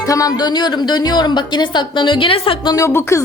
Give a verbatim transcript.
Tamam dönüyorum dönüyorum. Bak yine saklanıyor. Yine saklanıyor bu kız.